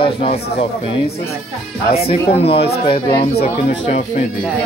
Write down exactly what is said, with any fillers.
as nossas ofensas, assim como nós perdoamos a quem nos tem ofendido.